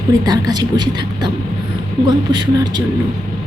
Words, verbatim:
করে তার কাছে বসে থাকতাম গল্প শোনার জন্য।